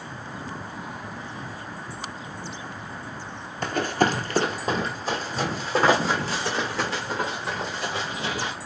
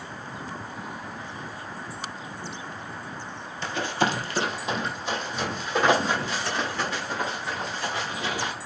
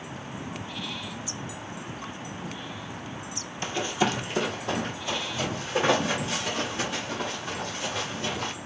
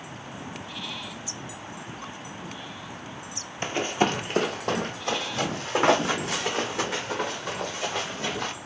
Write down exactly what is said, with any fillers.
(no speech)